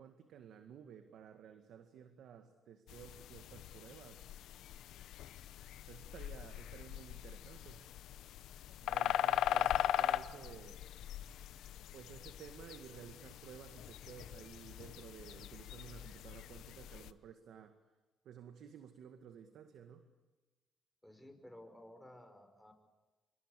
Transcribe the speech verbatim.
cuántica en la nube para realizar ciertas testeos y ciertas pruebas. Eso estaría, estaría muy interesante. Realizar ese, pues ese tema y realizar pruebas y testeos ahí dentro de utilizando una computadora cuántica que a lo mejor está pues a muchísimos kilómetros de distancia, ¿no? Pues sí, pero ahora